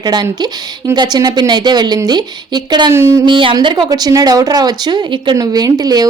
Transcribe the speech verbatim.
పెట్టడానికి. ఇంకా చిన్న పిన్ అయితే వెళ్ళింది. ఇక్కడ మీ అందరికి ఒక చిన్న డౌట్ రావచ్చు, ఇక్కడ నువ్వేంటి లేవు